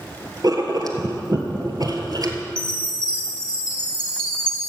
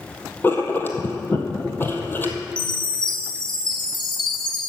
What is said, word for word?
(no speech)